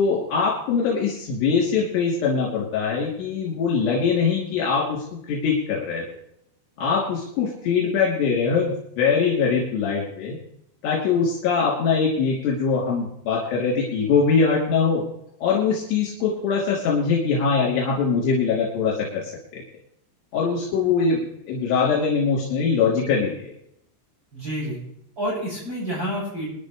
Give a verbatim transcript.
तो आपको मतलब इस वे से फेस करना पड़ता है कि वो लगे नहीं कि आप उसको क्रिटिक कर रहे हो। आप उसको फीडबैक दे रहे हो वेरी, वेरी पोलाइट वे, ताकि उसका अपना एक एक तो जो हम बात कर रहे थे ईगो भी हर्ट ना हो और वो इस चीज़ को थोड़ा-सा समझे कि हाँ यार, यहाँ पे मुझे भी लगा थोड़ा-सा कर सकते थे। और उसको वो ये रादर देन इमोशनली लॉजिकली ले। जी, जी। और इसमें जहाँ फीड